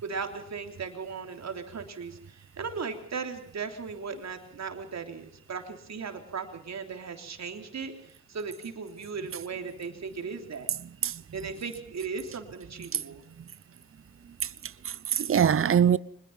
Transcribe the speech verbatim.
without the things that go on in other countries. And I'm like, that is definitely what not not what that is. But I can see how the propaganda has changed it so that people view it in a way that they think it is that. And they think it is something achievable. Yeah, I mean,